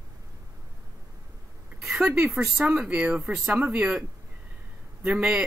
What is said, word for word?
could be for some of you. For some of you, there may